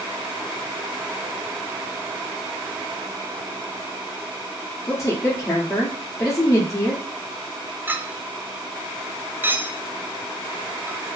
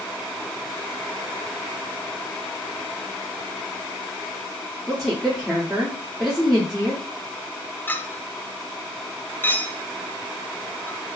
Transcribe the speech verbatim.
We'll take good care of her, but isn't he a dear?